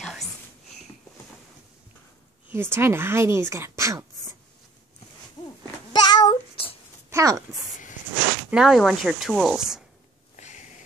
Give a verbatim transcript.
goes. He was trying to hide and he was gonna pounce. Pounce. Pounce. Now he wants your tools.